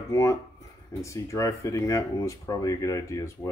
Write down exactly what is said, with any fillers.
want and see dry fitting that one was probably a good idea as well.